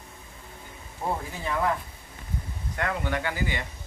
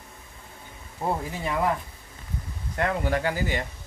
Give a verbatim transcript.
Oh, ini nyala. Saya menggunakan ini ya,